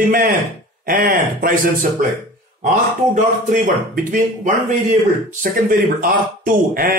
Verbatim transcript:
demand and price and supply. R two dot three one between one variable, second variable R two and